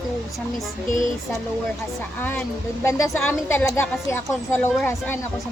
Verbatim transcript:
to sa Miss Gay sa Lower Hasaan. Doon banda sa amin talaga kasi ako sa Lower Hasaan, ako sa